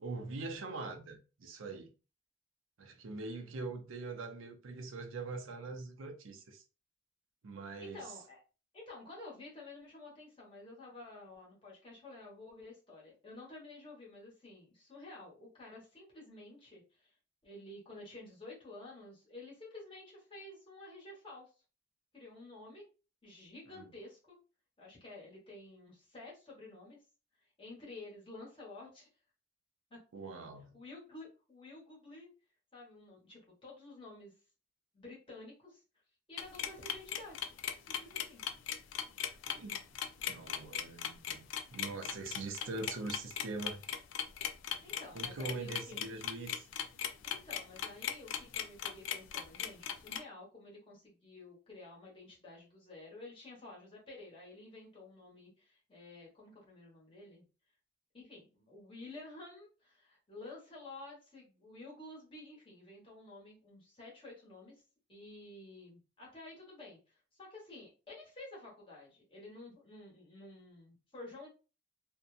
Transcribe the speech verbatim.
ouvi a chamada disso aí. Acho que meio que eu tenho andado meio preguiçoso de avançar nas notícias. Então, Mas, é- então, quando eu vi também não me chamou atenção, mas eu tava lá no podcast e falei, ah, eu vou ouvir a história. Eu não terminei de ouvir, mas assim, surreal. O cara simplesmente, ele, quando eu tinha dezoito anos, ele simplesmente fez um R G falso. Criou um nome hum, gigantesco. Eu acho que é- ele tem uns sete sobrenomes, entre eles Lancelot, uau, Wilgli, Wilgubli, sabe? Um nome, tipo, todos os nomes britânicos. E ele adotou essa identidade. Simples assim. nossa, esse diz tanto sobre o sistema. Então, Como que mas um homem desse aí. vira juiz? Então, mas aí o que que eu me peguei pensando? Gente, surreal como ele conseguiu criar uma identidade do zero. Ele tinha, sei lá, José Pereira. Aí ele inventou um nome. É, como que é o primeiro nome dele? Enfim, William Lancelot Wilglesby, enfim, inventou um nome, uns sete, oito nomes, e até aí tudo bem. Só que assim, ele fez a faculdade, ele não, não, não forjou um